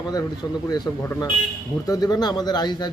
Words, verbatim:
আমাদের হরিচন্দ্রপুরে এসব ঘটনা ঘুরতেও দেবে না, আমাদের আইসি